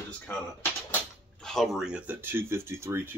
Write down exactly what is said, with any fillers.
Just kind of hovering at that two fifty-three, two